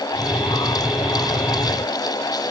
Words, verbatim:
(no speech)